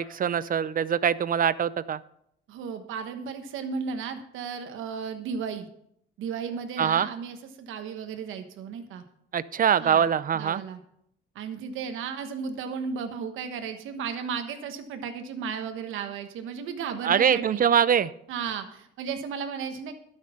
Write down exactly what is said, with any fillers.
एक सण असेल त्याचं काही तुम्हाला आठवतं का? हो, पारंपरिक सण म्हटलं ना, तर अ, दिवाळी. दिवाळीमध्ये हां, ना, हां. आम्ही असंच गावी वगैरे जायचो, नाही का. अच्छा हां, गावाला. हां, हां. गावाला आणि तिथे आहे ना, असं मुद्दामून ब भाऊ काय करायचे, माझ्या मागेच अशी फटाक्याची माळ वगैरे लावायचे, म्हणजे मी अरे! घाबरण्यासाठी. तुमच्या मागे? हां, म्हणजे असं मला म्हणायचे ना